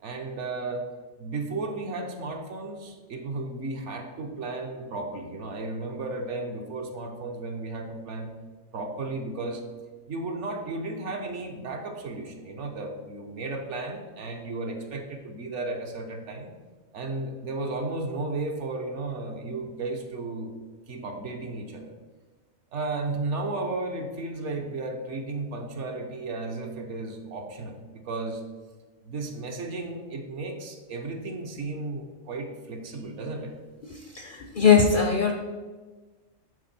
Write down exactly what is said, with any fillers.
And uh, before we had smartphones, it wa- we had to plan properly. You know, I remember a time before smartphones when we had to plan properly because you would not, you didn't have any backup solution. You know, the you made a plan and you were expected to be there at a certain time, and there was almost no way for you know you guys to keep updating each other. And now, however, it feels like we are treating punctuality as if it is optional because this messaging it makes everything seem quite flexible, doesn't it? Yes, uh, you're